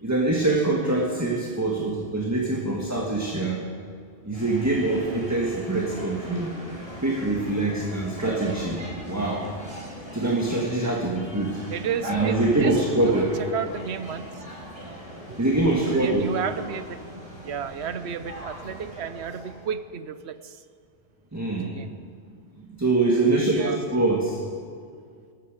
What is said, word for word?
is an ancient cultural team sport originating from South Asia. It's a game of intense breath control, quick reflex, and strategy. Wow. So that means strategy had to be good. It is And it's it a game of just go struggle. check out the game once. It's a game of The game you struggle. have to be a bit, yeah, you have to be a bit athletic and you have to be quick in reflex in the game. So it's a national sport.